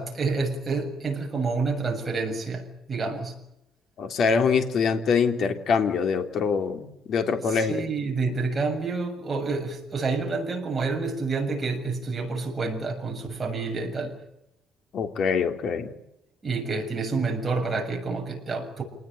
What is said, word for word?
Es- es- entra como una transferencia, digamos. O sea, eres un estudiante de intercambio de otro, de otro colegio. Sí, de intercambio, o, eh, o sea, ahí lo plantean como era un estudiante que estudió por su cuenta, con su familia y tal, Ok, ok. y que tienes un mentor para que como que te,